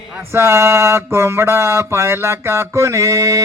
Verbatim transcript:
असा कोंबडा पाहिला का कोणी?